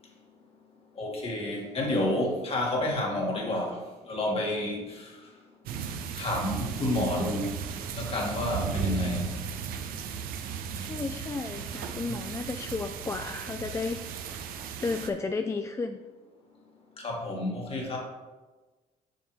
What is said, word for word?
โอเคงั้นเดี๋ยวพาเขาไปหาหมอดีกว่าเดี๋ยวเราไปถามคุณหมอดูแล้วกันว่าเป็นยังไงใช่ใช่หาคุณหมอน่าจะชัวร์กว่าเขาจะได้เออเผื่อจะได้ดีขึ้นครับผมโอเคครับ